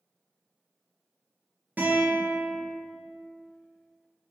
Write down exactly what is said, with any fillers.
(no speech)